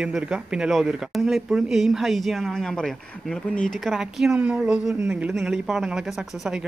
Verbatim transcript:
M തീർക്കുക, പിന്നെ law തീർക്കുക. നിങ്ങൾ എപ്പോഴും എയിം ഹൈ ചെയ്യണമെന്നാണ് ഞാൻ പറയുക. നിങ്ങളിപ്പോൾ നീറ്റ് ക്രാക്ക് ചെയ്യണം എന്നുള്ളത് ഉണ്ടെങ്കിൽ നിങ്ങൾ ഈ പാഠങ്ങളൊക്കെ സക്സസ് ആയി